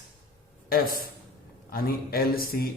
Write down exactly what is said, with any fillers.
F आणि L C